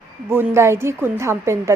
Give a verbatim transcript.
บุญใดที่คุณทำเป็นประ